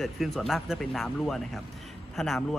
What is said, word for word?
เกิดขึ้นส่วนมากก็จะเป็นน้ำรั่วนะครับถ้าน้ำรั่ว